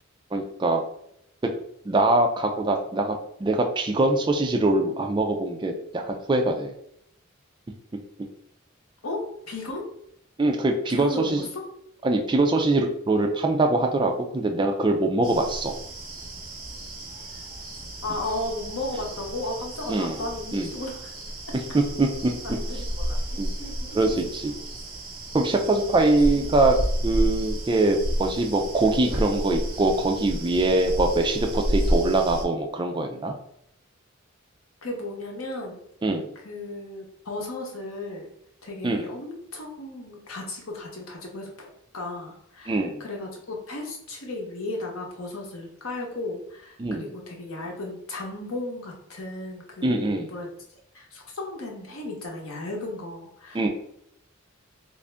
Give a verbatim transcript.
그러니까 그- 나 가고 나 나가 내가 비건 소시지를 안 먹어본 게 약간 후회가 돼. 어? 비건? 응, 그 비건 비건 소시지 먹어봤어? 아니 비건 소시지를 판다고 하더라고. 근데 내가 그걸 못 먹어봤어. 아, 어, 못 먹어봤다고? 아, 깜짝아. 응, 나는 응, 있는지도 몰라. 난 있는지도 몰랐네. 응. 그럴 수 있지. 그럼 shepherd 파이가 그게 뭐지? 뭐 고기 그런 거 있고 거기 위에 뭐 메쉬드 포테이토 올라가고 뭐 그런 거였나? 그게 뭐냐면, 응, 그 버섯을 되게 응, 엄청 다지고 다지고 다지고 해서 볶아. 응, 그래가지고 페스츄리 위에다가 버섯을 깔고, 응, 그리고 되게 얇은 잠봉 같은 응, 그 응, 뭐라 해야 되지? 숙성된 햄 있잖아, 얇은 거. 응.